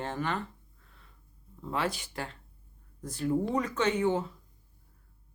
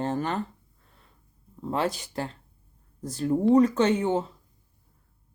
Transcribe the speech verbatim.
Бачите, з люлькою.